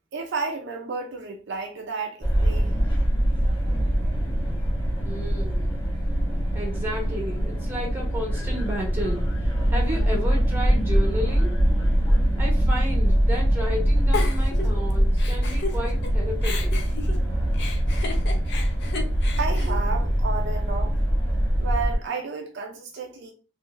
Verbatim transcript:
If I remember to reply to that email. Hmm. Exactly. It's like a constant battle. Have you ever tried journaling? I find that writing down my thoughts can be quite therapeutic. I have on and off. When I do it consistently,